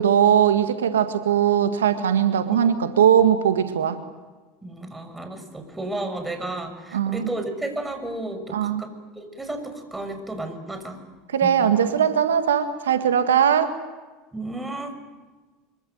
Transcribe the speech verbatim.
너 이직해가지고 잘 다닌다고 하니까 너무 보기 좋아. 음, 아, 알았어. 고마워. 내가, 우리 또 어, 이제 퇴근하고 또 가까, 어. 또 회사 또 가까우니까 또 만나자. 그래, 언제 술 한잔 하자. 잘 들어가. 음.